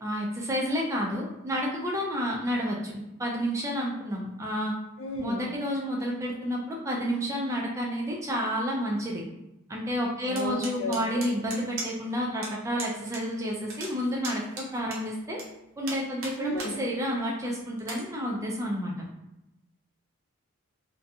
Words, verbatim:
ఆ! ఎక్సర్‌సైజ్‌లే కాదు. నడక కూడా నా నడవచ్చు. పది నిమిషాలనుకున్నాం. ఆహ్, హ్మ్. మొదటి రోజు మొదలుపెడుతున్నప్పుడు పది నిమిషాలు నడకనేది చాలా మంచిది. అంటే ఒకే రోజు ఓకే. ఓకే. బాడీని ఇబ్బంది పెట్టేయకుండా రకరకాల ఎక్సర్‌సైజ్‌లు చేసేసి ముందు నడకతో ప్రారంభిస్తే ఉండే కొద్దీ కూడా మన హ్మ్. శరీరం అలవాటు చేసుకుంటదని నా ఉద్దేశం అనమాట.